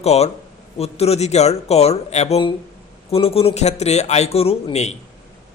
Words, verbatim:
কর, উত্তরাধিকার কর এবং কোনো কোনো ক্ষেত্রে আয়করও নেই।